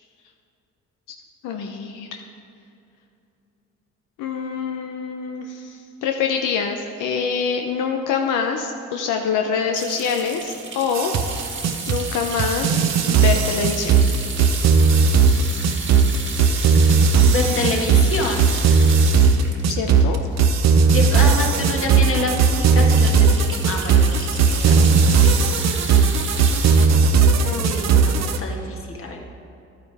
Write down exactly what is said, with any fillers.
A ver. Mm, ¿preferirías eh, nunca más usar las redes sociales o nunca más ver televisión? Ver televisión. ¿Cierto? Y eso, además que uno ya tiene las notificaciones de que más bueno, está difícil, a ver.